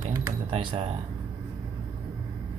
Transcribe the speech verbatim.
Ayan, punta tayo sa